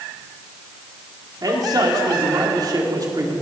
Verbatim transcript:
And such was the apprenticeship which